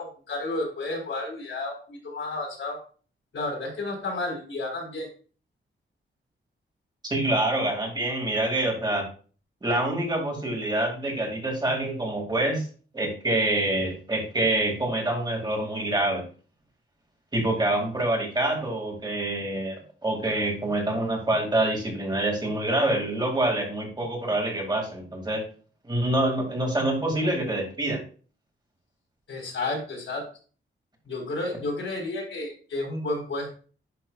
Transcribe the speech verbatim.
un cargo después o algo ya un poquito más avanzado, la verdad es que no está mal y ganan bien. Sí, claro, ganas bien. Mira que, o sea, la única posibilidad de que a ti te saquen como juez es que, es que cometas un error muy grave. Tipo que hagas un prevaricato o que, o que cometas una falta disciplinaria así muy grave, lo cual es muy poco probable que pase. Entonces, no, no, o sea, no es posible que te despidan. Exacto, exacto. Yo creo, yo creería que, que es un buen puesto.